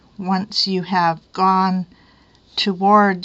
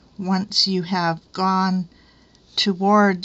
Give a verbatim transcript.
once you have gone towards